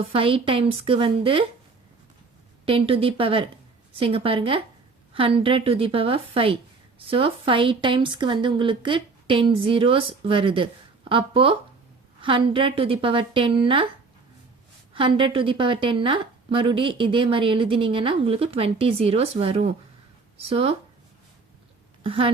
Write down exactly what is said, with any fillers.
five டைம்ஸ்க்கு வந்து ten to the power so இங்கே பாருங்கள் hundred to the power five so five டைம்ஸ்க்கு வந்து உங்களுக்கு டென் ஜீரோஸ் வருது அப்போது hundred to the power டென்னா hundred to the power டென்னா மறுபடியும் இதே மாதிரி எழுதினீங்கன்னா உங்களுக்கு டுவெண்ட்டி ஜீரோஸ் வரும் ஸோ